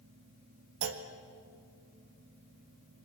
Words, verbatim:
(no speech)